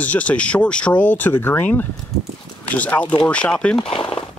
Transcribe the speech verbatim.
This is just a short stroll to the green, which is outdoor shopping.